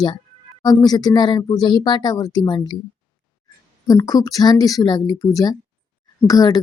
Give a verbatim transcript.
मग मी सत्यनारायण पूजा ही पाटावरती मांडली, पण खूप छान दिसू लागली पूजा. घट